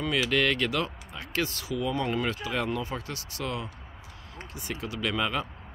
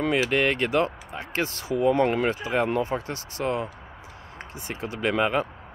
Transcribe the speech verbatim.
Hvor mye de gidder. Det er ikke så mange minutter igjen nå faktisk, så det er ikke sikkert det blir mer.